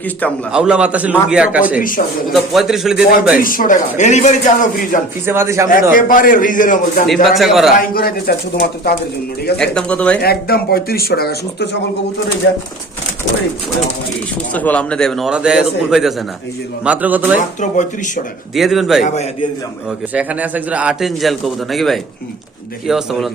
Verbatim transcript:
আউলা বাতাসে লুঙ্গি আকাশে পঁয়ত্রিশ হলে দিয়ে দিবেন ভাই ডেলিভারি চার্জ ফ্রি জান পিছে মাঝে সামনে দাও একেবারে রিজনেবল জান ডিম বাচ্চা করা ফ্লাইং করে দিতে শুধুমাত্র তাদের জন্য ঠিক আছে একদম কত ভাই একদম পঁয়ত্রিশশো টাকা সুস্থ সবল কবুতর এই যা ওরে এই সুস্থ সবল আপনি দেবেন ওরা দেয় তো ফুল পাইতেছে না মাত্র কত ভাই মাত্র পঁয়ত্রিশশো টাকা দিয়ে দিবেন ভাই হ্যাঁ ভাই দিয়ে দিলাম ওকে সেখানে আছে একজন আট ইঞ্চি জাল কবুতর নাকি ভাই কি অবস্থা বলেন